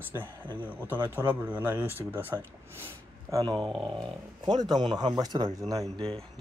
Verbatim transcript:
ですね、お互いトラブルがないようにしてください。あの壊れたものを販売してるわけじゃないんで、